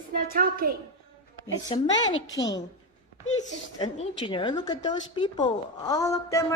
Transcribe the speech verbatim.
It's not talking. It's, it's a mannequin. He's just an engineer. Look at those people. All of them are